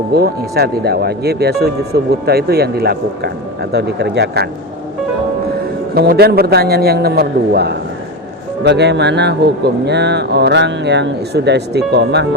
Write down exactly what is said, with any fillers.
subuh, isya tidak wajib, ya sujud subuh itu yang dilakukan atau dikerjakan. Kemudian pertanyaan yang nomor dua, bagaimana hukumnya orang yang sudah istiqomah